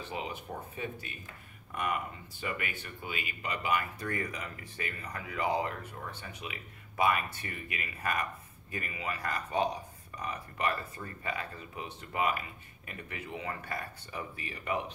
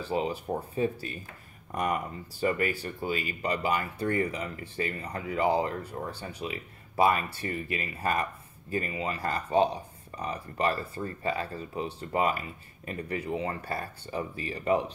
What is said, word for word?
as low as four fifty. Um, so basically, by buying three of them, you're saving one hundred dollars, or essentially buying two, getting half, getting one half off. Uh, if you buy the three pack as opposed to buying individual one packs of the belts.